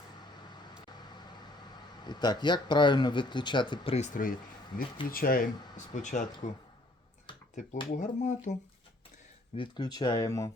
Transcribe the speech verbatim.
І так, як правильно відключати пристрої? Відключаємо спочатку теплову гармату, відключаємо